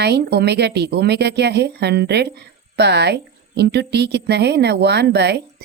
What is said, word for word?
sine omega T, omega क्या है hundred, pi into T कितना है ना वन बाय